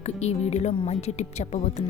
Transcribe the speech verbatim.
ఈ వీడియోలో మంచి టిప్ చెప్పబోతున్నాను.